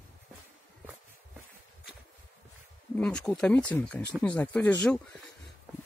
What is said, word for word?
Немножко утомительно, конечно. Не знаю, кто здесь жил,